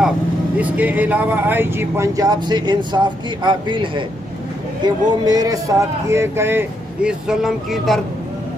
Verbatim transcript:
इसके अलावा आईजी पंजाब से इंसाफ की अपील है कि वो मेरे साथ किए गए इस जुल्म की दर्द